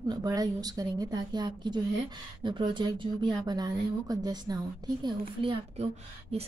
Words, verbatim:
बड़ा यूज़ करेंगे ताकि आपकी जो है प्रोजेक्ट जो भी आप बना रहे हैं वो कंजस्ट ना हो। ठीक है, होपफुली आपको ये